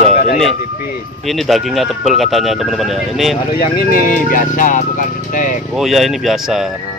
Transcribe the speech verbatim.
Ya, ini tipis. Ini dagingnya tebal katanya teman-teman ya. Ini kalau yang ini biasa bukan steak. Oh ya, ini biasa. Nah.